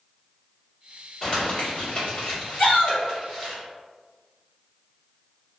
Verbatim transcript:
(no speech)